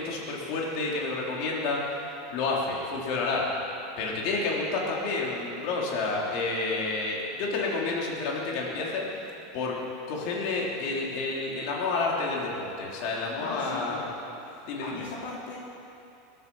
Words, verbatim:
Esto es súper fuerte, que me lo recomienda, lo hace, funcionará. Pero te tiene que gustar también, ¿no? O sea, eh, yo te recomiendo sinceramente que empieces por cogerle el, el, el amor al arte del deporte. O sea, el amor a... Dime, dime.